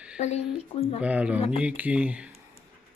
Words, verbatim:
baloniki.